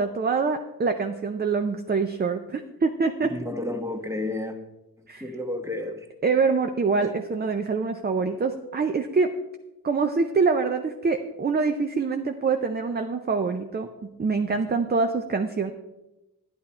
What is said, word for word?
tatuada la canción de Long Story Short. No te lo puedo creer. No te lo puedo creer. Evermore igual es uno de mis álbumes favoritos. Ay, es que como Swiftie la verdad es que uno difícilmente puede tener un álbum favorito. Me encantan todas sus canciones.